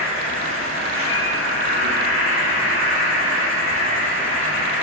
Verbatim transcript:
(no speech)